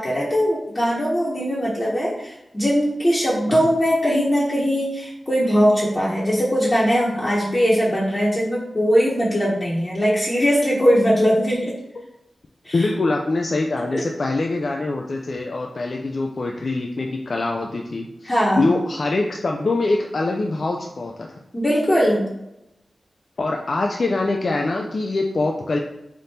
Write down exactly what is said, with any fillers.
करें तो गानों में उन्हीं में मतलब है जिनके शब्दों में कहीं ना कहीं कोई भाव छुपा है। जैसे कुछ गाने आज भी ऐसे बन रहे हैं जिनमें कोई मतलब नहीं है, लाइक सीरियसली कोई मतलब नहीं है। बिल्कुल आपने सही कहा। जैसे पहले के गाने होते थे और पहले की जो पोएट्री लिखने की कला होती थी, जो हाँ हर एक शब्दों में एक अलग ही भाव छुपा होता था। बिल्कुल। और आज के गाने क्या है ना कि ये पॉप कल्चर